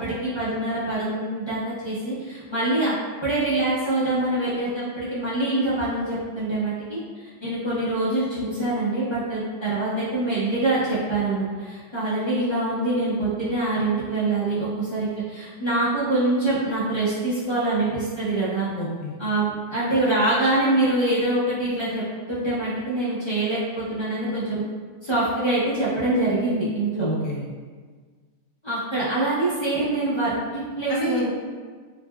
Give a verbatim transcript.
అప్పటికి పదిన్నర, పదకొండు దాకా చేసి మళ్ళీ అప్పుడే రిలాక్స్ అవుదామని వెళ్ళేటప్పటికి మళ్ళీ ఇంకా పనులు చెప్తుంటే మట్టికి నేను కొన్ని రోజులు చూసానండి. బట్ తర్వాతయితే మెల్లిగా చెప్పాననమాట. కాదండి ఇలా ఉంది. నేను పొద్దున్నే ఆరుకి వెళ్ళాలి. ఒక్కోసారి ఇక్కడ నాకు కొంచెం నాకు రెస్ట్ తీసుకోవాలనిపిస్తది గదా! ఓకే. ఆహ్, అంటే రాగానే మీరు ఏదో ఒకటి ఇట్లా చెప్తుంటే మటికి నేను చేయలేకపోతున్నానని కొంచెం సాఫ్ట్‌గా అయితే చెప్పడం జరిగింది ఇంట్లో. ఓకే. అక్కడ అలాగే సేమ్ నేను వర్క్ కానీ ప్లేస్‌లో